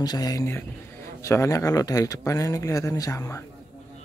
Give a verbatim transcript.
saya ini, soalnya kalau dari depan ini kelihatannya sama.